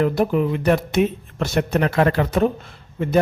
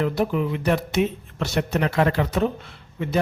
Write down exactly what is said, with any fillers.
ಉದ್ದಕ್ಕೂ ವಿದ್ಯಾರ್ಥಿ ಪರಿಷತ್ತಿನ ಕಾರ್ಯಕರ್ತರು ವಿದ್ಯಾರ್ಥಿ